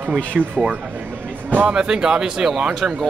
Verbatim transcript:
can we shoot for? Um, I think obviously a long-term goal